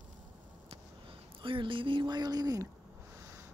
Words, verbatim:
Oh, you're leaving? Why are you leaving?